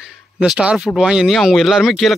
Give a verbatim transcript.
இந்த star fruit வாங்கியிருந்தீங்க அவங்க எல்லாருமே கீழே